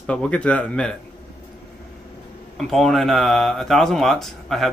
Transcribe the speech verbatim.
but we'll get to that in a minute. I'm pulling in a, a thousand watts. I have